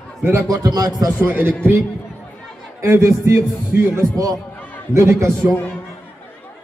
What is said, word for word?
le raccordement de stations électriques, investir sur le sport, l'éducation,